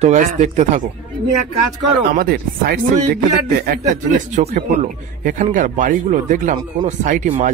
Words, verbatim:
তো গাইস দেখতে থাকো, কাজ করো। আমাদের সাইট সিন দেখতে দেখতে একটা জিনিস চোখে পড়লো, এখানকার বাড়িগুলো দেখলাম কোনো সাইটই মাঝ